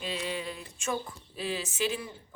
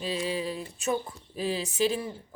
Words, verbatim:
e, çok e, serin